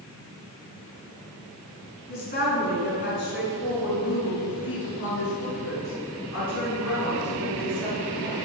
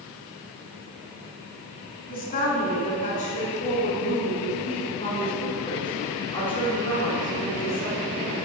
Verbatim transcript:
His family then had a straightforward move to feed upon his food craving, on turning well to make his second point.